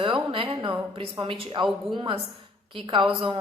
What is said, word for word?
né? No, principalmente algumas que causam